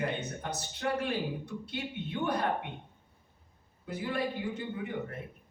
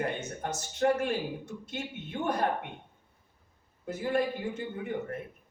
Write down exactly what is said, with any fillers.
guys are struggling to keep you happy because you like YouTube video, right?